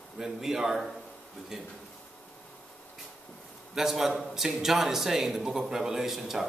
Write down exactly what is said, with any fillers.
when we are with Him. That's what Saint John is saying in the book of Revelation chapter